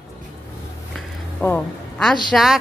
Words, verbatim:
Ó, a jaca.